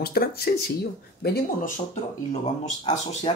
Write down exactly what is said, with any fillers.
Mostrar sencillo. Venimos nosotros y lo vamos a asociar